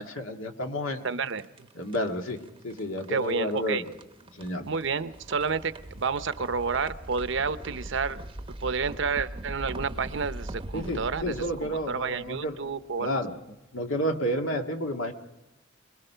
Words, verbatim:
Ya, ya estamos en... Está en verde. En verde, sí. Sí, sí, ya. Qué bien, ok. Señal. Muy bien, solamente vamos a corroborar. ¿Podría utilizar, podría entrar en alguna página desde su computadora? Sí, sí, sí, desde su computadora, quiero, vaya a YouTube no, o algo así. No quiero despedirme de ti porque imagínate.